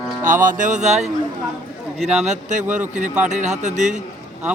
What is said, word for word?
আবাদেও যাই, গ্রামের থেকে গরু কিনে পার্টির হাতে দিই।